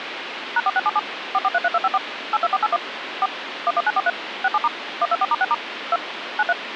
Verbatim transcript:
(no speech)